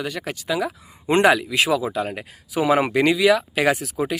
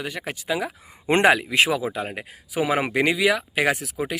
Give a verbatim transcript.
దశ ఖచ్చితంగా ఉండాలి విశ్వ కొట్టాలంటే. సో మనం బెనివియా పెగాసిస్ కొట్టేసి